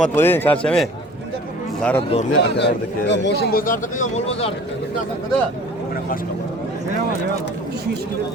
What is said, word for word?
Mat bo'ling, charchamang. Zaradorli akalardagi. Yo, moshin bozardiki, yo, mo'l bozardiki. Ikkitasi qida. Mana qashqa.